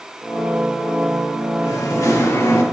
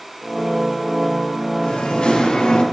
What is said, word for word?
(no speech)